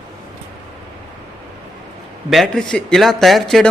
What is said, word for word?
batteries ఇలా తయారు చేయడం